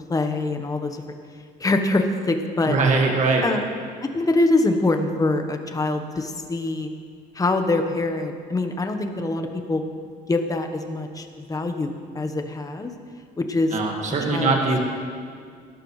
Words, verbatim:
play and all those different characteristics, but, Right, right. uh, I think that it is important for a child to see how their parent I mean, I don't think that a lot of people give that as much value as it has, which is No, a certainly not child's you